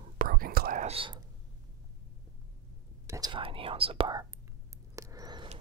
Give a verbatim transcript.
broken glass. It's fine, he owns the bar.